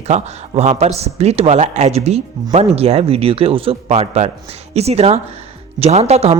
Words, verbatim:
देखा वहाँ पर स्प्लिट वाला एज भी बन गया है वीडियो के उस पार्ट पर। इसी तरह जहाँ तक हम